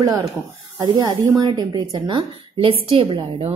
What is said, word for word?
இருக்கும். அதுவே அதிகமான டெம்பரேச்சர்னா லெஸ் ஸ்டேபிள் ஆயிடும்.